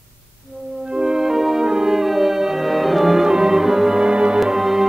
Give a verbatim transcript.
(no speech)